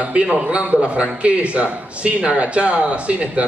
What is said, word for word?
También honrando la franqueza, sin agachadas, sin estar